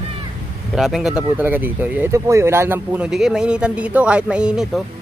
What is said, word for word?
Grabe, ang ganda po talaga dito. Ito po yung ilalim ng puno. Hindi kayo mainitan dito kahit mainit, oh.